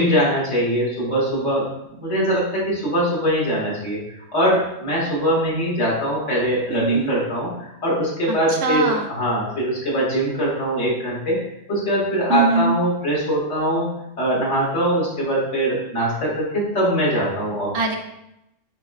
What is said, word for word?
भी जाना चाहिए सुबह-सुबह मुझे ऐसा लगता है कि सुबह-सुबह ही जाना चाहिए और मैं सुबह में ही जाता हूँ, पहले रनिंग हुँ। करता हूँ और उसके बाद अच्छा। फिर हाँ, फिर उसके बाद जिम करता हूँ एक घंटे, उसके बाद फिर हुँ, आता हुँ। हूँ, फ्रेश होता हूँ अ, नहाता हूँ, उसके बाद फिर नाश्ता करके तब मैं जाता हूँ ऑफ़िस। अरे!